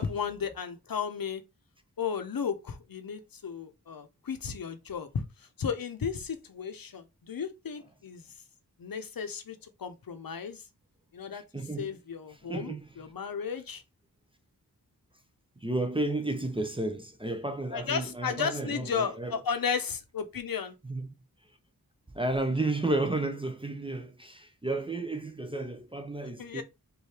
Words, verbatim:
one day and tell me, oh, look, you need to uh, quit your job. So, in this situation, do you think is necessary to compromise in order to save your home, your marriage? You are paying eighty percent, and your partner, I I think, just, and I your partner just is need not paying. your uh, honest opinion. And I'm giving you my honest opinion. You're paying eighty percent, your partner is paying